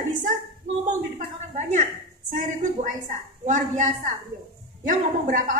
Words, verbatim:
Bisa ngomong di depan orang banyak. Saya rekrut Bu Aisyah, luar biasa beliau. Dia ngomong berapa